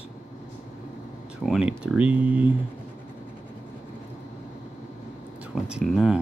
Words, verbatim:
twenty-three, twenty-nine.